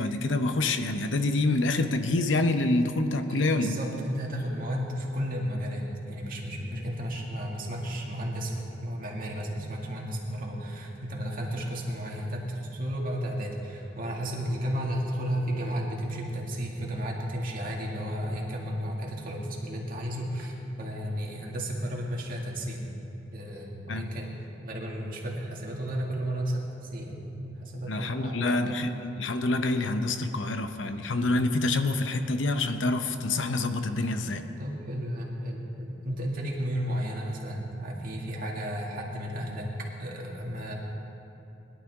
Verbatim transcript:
بعد كده بخش يعني اعدادي دي من الاخر تجهيز يعني للدخول بتاع الكليه ولا؟ بالظبط، انت هتاخد مواد في كل المجالات، يعني مش مش, مش انت مش ما اسمكش مهندس معماري مثلا، ما اسمكش مهندس كهرباء، انت ما دخلتش قسم معين، انت بتدخله بعد اعدادي، وعلى حسب الجامعه اللي هتدخلها. في جامعات بتمشي بتنسيق، في جامعات بتمشي عادي اللي هو ايا كان مجموعك هتدخل القسم اللي انت عايزه. يعني هندسه الكهرباء بتمشيها تنسيق ايا كان، غالبا مش فاكر حسابات والله انا كل مره انسى تنسيق حسابات. انا الحمد لله الحمد لله جاي لي هندسه القاهره، فيعني الحمد لله ان في تشابه في الحته دي علشان تعرف تنصحني اظبط الدنيا ازاي. طب حلو يا عم، حلو. انت انت ليك ميول معينه مثلا، في في حاجه حد من اهلك